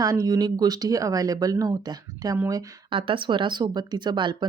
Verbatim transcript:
छान युनिक गोष्टीही अवेलेबल नव्हत्या. त्यामुळे आता स्वरासोबत तिचं बालपण